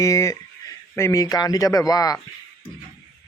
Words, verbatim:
ไม่มีการที่จะแบบว่า